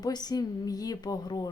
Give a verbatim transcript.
По сім'ї погрожують.